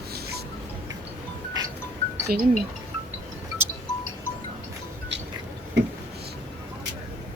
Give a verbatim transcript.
Gelin mi?